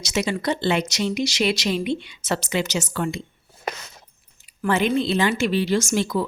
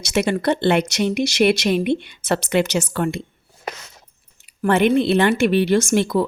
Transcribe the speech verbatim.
నచ్చితే కనుక లైక్ చేయండి, షేర్ చేయండి, సబ్స్క్రైబ్ చేసుకోండి. మరిన్ని ఇలాంటి వీడియోస్ మీకు